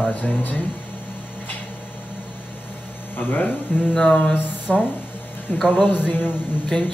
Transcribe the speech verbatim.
A gente... Tá doendo? Não, é só um calorzinho, um quente.